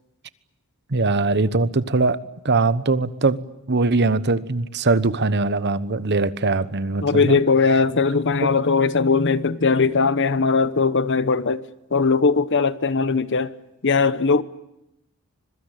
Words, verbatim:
यार ये तो मतलब थोड़ा काम तो मतलब वही है, मतलब सर दुखाने वाला काम कर ले रखा है आपने भी अभी मतलब ना। देखो यार, सर दुकाने वाला तो ऐसा बोल नहीं सकते, अभी काम है हमारा तो करना ही पड़ता है। और लोगों को क्या लगता है मालूम है क्या? यार लोग